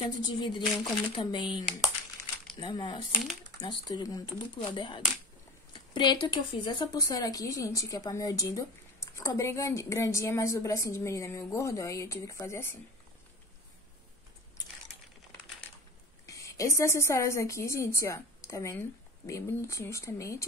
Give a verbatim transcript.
tanto de vidrinho como também normal assim. Nossa, tô jogando tudo pro lado errado. Preto, que eu fiz essa pulseira aqui, gente, que é pra meu Dindo. Ficou bem grandinha, mas o bracinho de menina é meio gordo, aí eu tive que fazer assim. Esses acessórios aqui, gente, ó, tá vendo? Bem bonitinhos também.